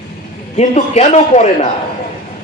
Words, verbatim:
কিন্তু কেন করে না?